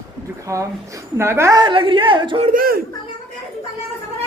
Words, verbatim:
जुकाम ना लग रही है, छोड़ दे।